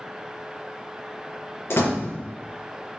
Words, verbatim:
(no speech)